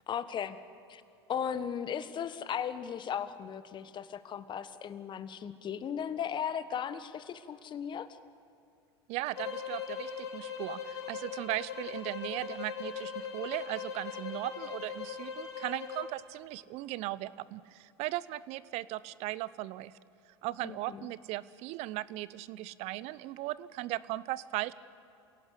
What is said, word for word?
Okay. Und ist es eigentlich auch möglich, dass der Kompass in manchen Gegenden der Erde gar nicht richtig funktioniert? Ja, da bist du auf der richtigen Spur. Also zum Beispiel in der Nähe der magnetischen Pole, also ganz im Norden oder im Süden, kann ein Kompass ziemlich ungenau werden, weil das Magnetfeld dort steiler verläuft. Auch an Orten Mhm. mit sehr vielen magnetischen Gesteinen im Boden kann der Kompass falsch